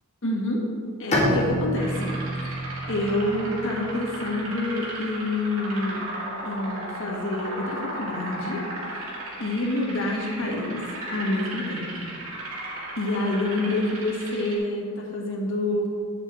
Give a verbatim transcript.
Uhum. É, o que que acontece? Eu estava pensando em em fazer outra faculdade e mudar de país ao mesmo tempo. E aí eu lembrei que você está fazendo